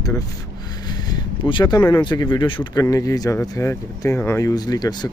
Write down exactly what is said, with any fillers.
तरफ पूछा था मैंने उनसे कि वीडियो शूट करने की इजाज़त है, कहते हैं हाँ यूजली कर सकते